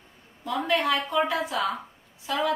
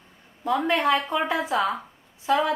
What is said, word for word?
बॉम्बे हायकोर्टाचा सर्वात